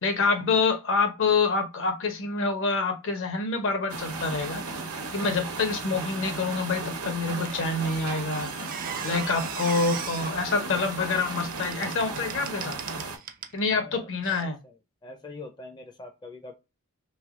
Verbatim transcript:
Like आप आप आप आपके सीन में होगा, आपके जहन में बार बार चलता रहेगा कि मैं जब तक स्मोकिंग नहीं करूँगा भाई तब तक मेरे को चैन नहीं आएगा। लाइक आपको ऐसा तलब वगैरह मस्त है, ऐसा होता है क्या आपके साथ कि नहीं आप तो पीना है? ऐसा ही होता है मेरे साथ कभी कभी।